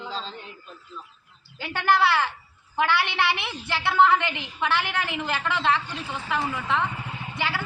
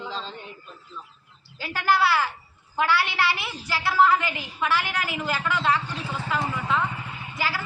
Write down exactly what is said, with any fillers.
వింటున్నావా? కొడాలి నాని, జగన్మోహన్ రెడ్డి. కొడాలి నాని నువ్వు ఎక్కడో దాక్కుని చూస్తూ ఉండుంటావు. జగన్